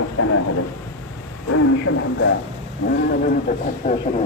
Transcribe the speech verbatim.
জানা হবে। এই নিষেধাজ্ঞা নিম্নবর্ণিত ক্ষেত্রে শুরু